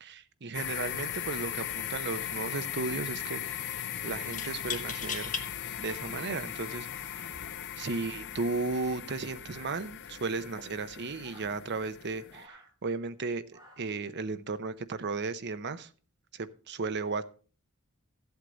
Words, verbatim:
Y generalmente pues lo que apuntan los nuevos estudios es que la gente suele nacer de esa manera. Entonces, si tú te sientes mal, sueles nacer así y ya a través de, obviamente, eh, el entorno de que te rodees y demás, se suele o va